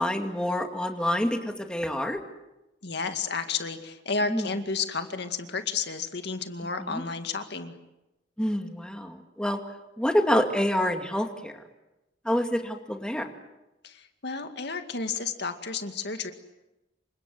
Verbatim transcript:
buying more online because of A R? Yes, actually, A R Mm, can boost confidence in purchases, leading to more mhm. online shopping. Mm, wow. Well, what about A R in healthcare? How is it helpful there? Well, A R can assist doctors in surgery